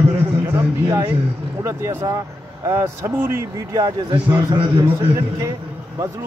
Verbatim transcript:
जनम ॾींहुं आहे उन ते असां समूरी मीडिया जे ज़रिए सिंधियुनि खे मज़लूम